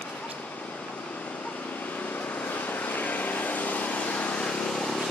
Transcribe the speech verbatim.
(no speech)